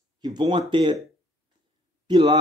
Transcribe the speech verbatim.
que vão até Pilatos,